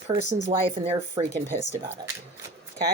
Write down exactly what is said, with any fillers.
person's life and they're freaking pissed about it.